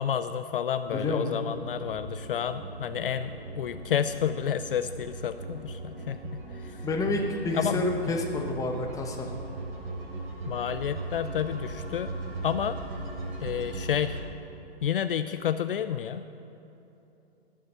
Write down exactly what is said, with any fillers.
Almazdım falan böyle. O Hocam zamanlar vardı. Şu an hani en uy Casper bile S S D'li satılır. benim ilk Ama bilgisayarım Casper'dı bu arada, kasa. maliyetler tabii düştü. Ama e, şey yine de iki katı değil mi ya?